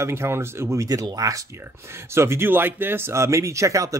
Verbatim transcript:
encounters we did last year. So if you do like this, uh, maybe check out the